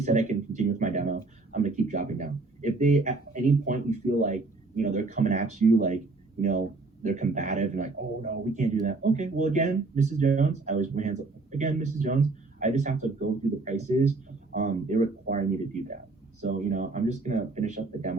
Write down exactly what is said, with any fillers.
said I can continue with my demo, I'm going to keep dropping down. If they, at any point you feel like, you know, they're coming at you, like, you know, they're combative and like, oh no, we can't do that. Okay, well, again, Missus Jones, I always put my hands up. Again, Missus Jones, I just have to go through the prices. Um, they require me to do that. So, you know, I'm just going to finish up the demo.